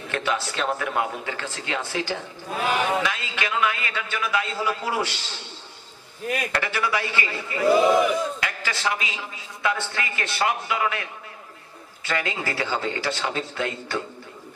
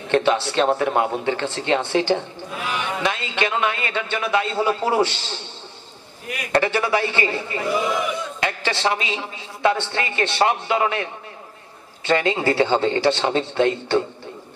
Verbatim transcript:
কিন্তু আজকে আমাদের মা বোনদের কাছে কি আছে এটা? নাই। কেন নাই? এটার জন্য দায়ী হলো পুরুষ। এটার জন্য দায়ী কে? একটা স্বামী তার স্ত্রীকে সব ধরনের ট্রেনিং দিতে হবে, এটা স্বামীর দায়িত্ব।